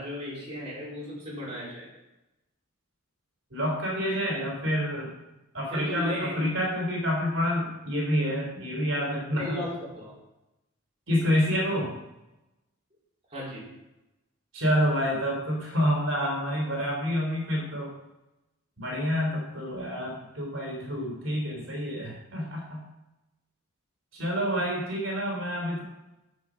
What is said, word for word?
जो एशिया है वो सबसे बड़ा है शायद। लॉक कर दिया जाए या फिर अफ्रीका अफ्रीका क्योंकि काफी बड़ा ये भी है, ये भी याद रखना। लॉक कर दो। किसको, एशिया को? हाँ जी। चलो भाई तब तो, तो हमने हमारी बराबरी होगी फिर तो बढ़िया। तब तो यार टू बाई टू ठीक है, सही है। चलो भाई ठीक है ना, मैं अभी